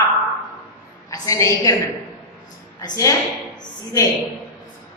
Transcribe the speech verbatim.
ऐसे नहीं करना, ऐसे सीधे